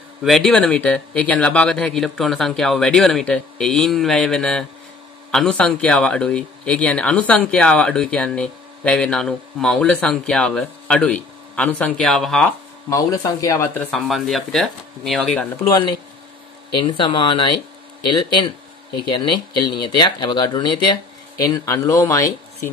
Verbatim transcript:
වැඩි වන විට ඒ කියන්නේ ලබාගත හැකි ඉලෙක්ට්‍රෝන සංඛ්‍යාව වැඩි වන විට එයින් වැය වෙන අණු සංඛ්‍යාව අඩුයි. ඒ කියන්නේ අණු සංඛ්‍යාව අඩුයි කියන්නේ වැය වෙන අණු මවුල සංඛ්‍යාව අඩුයි. අණු සංඛ්‍යාව හා මවුල සංඛ්‍යාව අතර සම්බන්ධය අපිට මේ වගේ ගන්න පුළුවන් නේ. n සමානයි ln. ඒ කියන්නේ l නියතයක් අවගාඩ්‍රෝ නියතය. n අනුලෝමයි